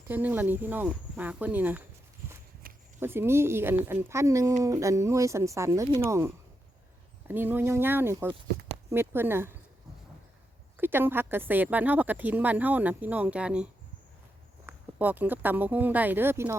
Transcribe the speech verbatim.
เท่านึงละนี่พี่น้องหมาคนนี้นะคนสิมีอีกอันอันพันหนึ่งอันหน่วยสันๆเด้อพี่น้องอันนี้หน่วยเงาๆเนี่ยเขาเม็ดเพิ่นน่ะคือจังผักเกษตรบ้านเฮาผักกระถินบ้านเฮาน่ะพี่น้องจ้านี่ปอกกินกับตำบักหุ่งได้เด้อพี่น้อง